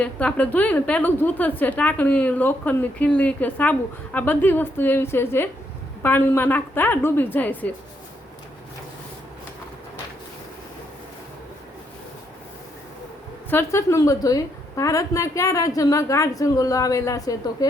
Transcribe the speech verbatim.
તો આપણે જોઈએ ને પહેલું જૂથ જ છે ટાંકણી, લોખંડની ખીલ્લી કે સાબુ. આ બધી વસ્તુ એવી છે જે પાણીમાં નાખતા ડૂબી જાય છે. સડસઠ નંબર જોઈએ ભારતના કયા રાજ્યમાં ગાઢ જંગલો આવેલા છે? તો કે